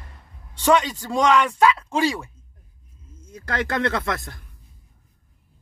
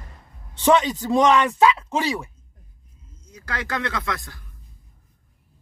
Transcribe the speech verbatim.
So it's more kuri we. Kai kambe kafasa.